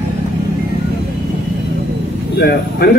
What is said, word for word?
Uh,